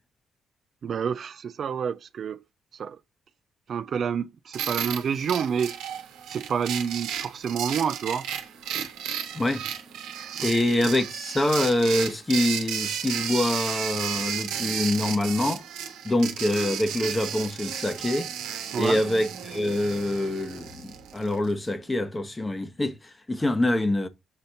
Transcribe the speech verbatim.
Bah, heu, c'est ça, ouais, parce que ça c'est un peu la m c'est pas la même région, mais c'est pas n forcément loin, tu vois? Ouais et avec ça, heu, ce qui ce qui se boit le plus normalement, donc heu, avec le Japon, c'est le saké et Ouais. avec, heu, alors le saké, attention, il il y en a une